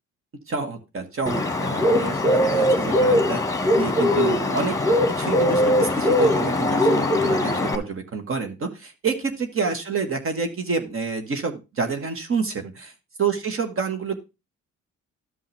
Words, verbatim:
চমৎকার, চমৎকার! আসলে আপনার আপনি কিন্তু অনেক কিছুই বুঝতে পেরেছি যে আপনি কিন্তু আসলে বিভিন্ন গানকে পর্যবেক্ষণ করেন। তো এক্ষেত্রে কি আসলে দেখা যায় কি যে, এ যেসব যাদের গান শুনছেন, তো সেসব গানগুলো